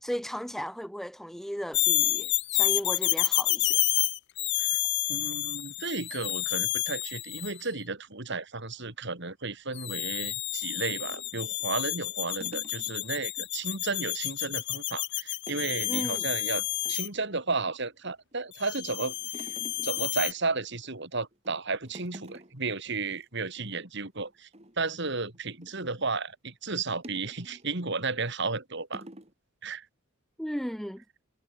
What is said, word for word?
所以尝起来会不会统一的比像英国这边好一些？嗯，这个我可能不太确定，因为这里的屠宰方式可能会分为几类吧。比如华人有华人的，就是那个清真有清真的方法，因为你好嗯像要清真的话，好像他那他是怎么怎么宰杀的，其实我倒倒还不清楚诶，没有去没有去研究过。但是品质的话，至少比英国那边好很多吧。嗯。